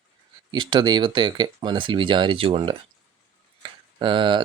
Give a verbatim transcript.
ഇഷ്ടദൈവത്തെയൊക്കെ മനസ്സിൽ വിചാരിച്ചുകൊണ്ട്